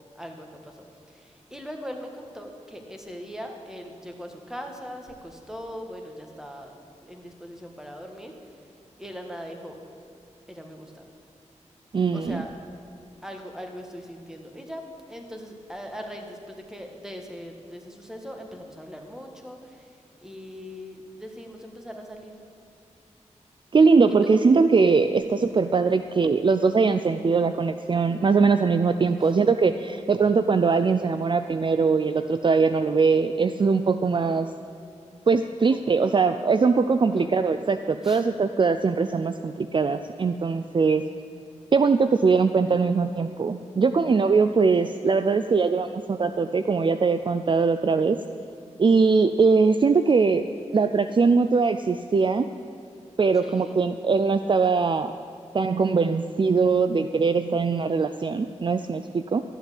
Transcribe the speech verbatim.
algo no pasó. Y luego él me contó que ese día él llegó a su casa, se acostó, bueno, ya estaba en disposición para dormir, y de la nada dijo, ella me gusta. Mm. O sea, algo, algo estoy sintiendo. Y ya, entonces, a, a raíz después de, que, de, ese, de ese suceso, empezamos a hablar mucho y decidimos empezar a salir. Qué lindo, porque siento que está súper padre que los dos hayan sentido la conexión más o menos al mismo tiempo. Siento que de pronto cuando alguien se enamora primero y el otro todavía no lo ve, es un poco más, pues, triste. O sea, es un poco complicado, exacto. Todas estas cosas siempre son más complicadas. Entonces, qué bonito que se dieron cuenta al mismo tiempo. Yo con mi novio, pues, la verdad es que ya llevamos un ratote, como ya te había contado la otra vez. Y eh, siento que la atracción mutua existía, pero como que él no estaba tan convencido de querer estar en una relación, ¿no? ¿Me explico?